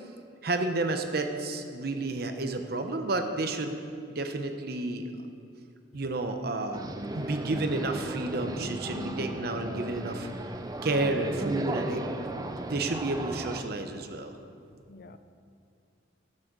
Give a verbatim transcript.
Having them as pets really ha- is a problem, but they should definitely, you know, uh, be given enough freedom, should, should be taken out and given enough care and food, and they, they should be able to socialize as well. Yeah.